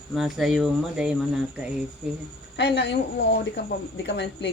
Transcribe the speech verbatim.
Masayo mo dahil manakaisi. Hay nang imo mo di ka di ka man play